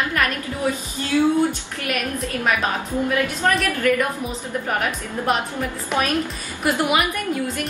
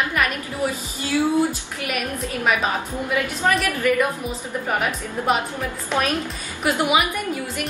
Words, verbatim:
I'm planning to do a huge cleanse in my bathroom where I just want to get rid of most of the products in the bathroom at this point, because the ones I'm using